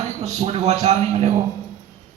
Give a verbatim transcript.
को सोने को अचार नहीं मिले वो